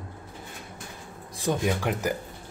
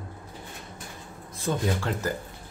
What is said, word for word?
수업이 약할 때